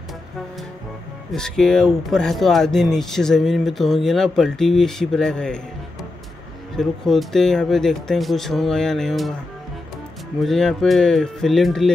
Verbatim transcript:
इसके ऊपर है तो आधी नीचे ज़मीन में तो होंगी ना, पलटी हुई शिप रैक है। चलो खोदते हैं यहाँ पे, देखते हैं कुछ होगा या नहीं होगा। मुझे यहाँ पे फिलिंट